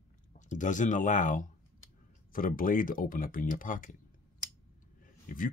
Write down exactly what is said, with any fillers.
doesn't allow for the blade to open up in your pocket. If you